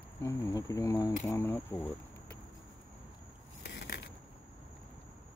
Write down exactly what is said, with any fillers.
Hmm, kunjung sama mana pun.